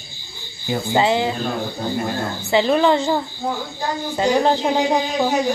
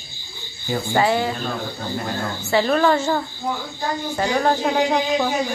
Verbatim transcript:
Sai sai lu lo cho sai lu lo cho lo cho thôi